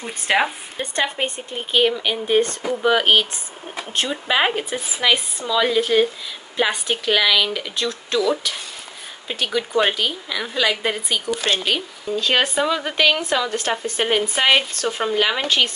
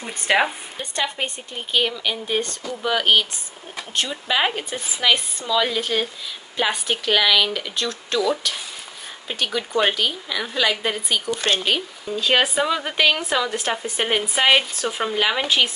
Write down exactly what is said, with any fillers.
food stuff. The stuff basically came in this Uber Eats jute bag. It's a nice small little plastic lined jute tote. Pretty good quality, and I like that it's eco-friendly. And here's some of the things. Some of the stuff is still inside. So from Lemon Cheese